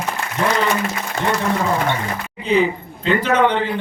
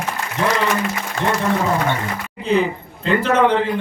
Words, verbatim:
జై జై చంద్రబాబు నాయుడు పెంచడం జరిగింది.